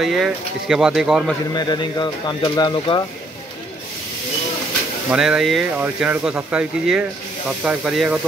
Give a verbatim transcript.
ये इसके बाद एक और मशीन में रनिंग का काम चल रहा है हम लोग का। बने रहिए और चैनल को सब्सक्राइब कीजिए, सब्सक्राइब करिएगा तो